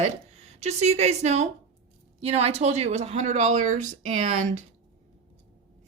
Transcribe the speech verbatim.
Just so you guys know, you know, I told you it was a hundred dollars and